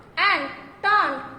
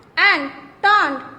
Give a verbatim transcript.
and turned